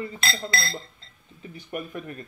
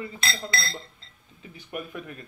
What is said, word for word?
করে দিতে হবে না, বা ডিসকোয়ালিফাইড হয়ে গেছে।